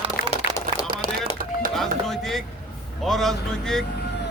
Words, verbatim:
আমাদের রাজনৈতিক অরাজনৈতিক